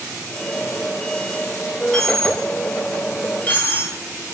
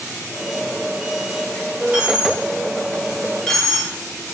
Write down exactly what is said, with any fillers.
(no speech)